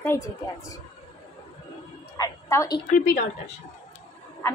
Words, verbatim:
একাই জেগে আছে, আর তাও এই ক্রিপি ডলটার সাথে।